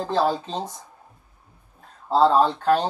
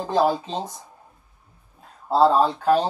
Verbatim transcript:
Maybe alkenes or alkynes.